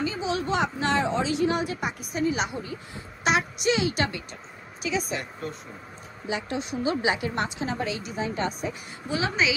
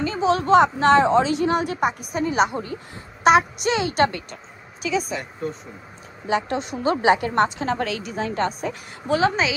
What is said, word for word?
আমি বলবো আপনার অরিজিনাল যে পাকিস্তানি লাহোরি তার চেয়ে এইটা বেটার, ঠিক আছে? ব্ল্যাকটাও সুন্দর, ব্ল্যাকের মাঝখানে আবার এই ডিজাইনটা আছে। বললাম না